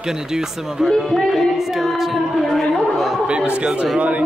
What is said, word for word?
Gonna do some of our own baby skeleton riding. Well, baby skeleton riding.